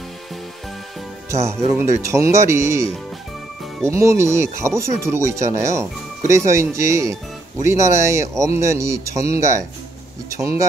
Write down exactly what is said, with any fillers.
자, 여러분들, 정갈이 온몸이 갑옷을 두르고 있잖아요. 그래서인지 우리나라에 없는 이 전갈, 이 전갈